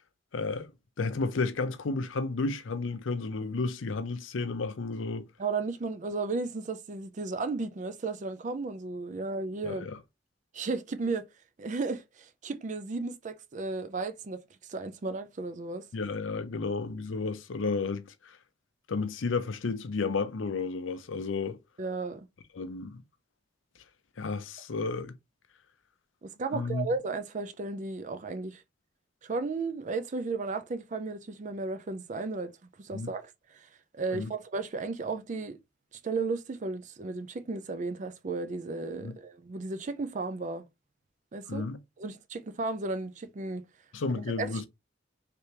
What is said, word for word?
Äh, da hätte man vielleicht ganz komisch hand durchhandeln können, so eine lustige Handelsszene machen, so. Ja, oder nicht mal, also wenigstens, dass die dir so anbieten, weißt du, dass sie dann kommen und so, ja, Ja, hier, ja. hier, gib mir, gib mir sieben Stacks äh, Weizen, dafür kriegst du einen Smaragd oder sowas. Ja, ja, genau, irgendwie sowas. Oder halt, damit es jeder versteht, so Diamanten oder sowas. Also, Ja, ähm, ja, es, äh, es gab auch generell mm, so ein, zwei Stellen, die auch eigentlich schon, weil jetzt, wo ich wieder drüber nachdenke, fallen mir natürlich immer mehr References ein, oder jetzt, wo du es auch mm, sagst. Äh, ich fand mm, zum Beispiel eigentlich auch die Stelle lustig, weil du das mit dem Chicken das erwähnt hast, wo er diese, mm, äh, wo diese Chicken Farm war. Weißt du? mm. Also nicht die Chicken Farm, sondern die Chicken Ach so, mit dem, wo das, Ess.